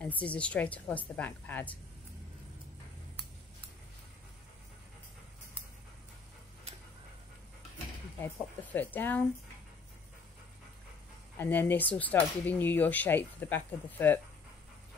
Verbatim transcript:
and scissor straight across the back pad. Okay, pop the foot down, and then this will start giving you your shape for the back of the foot.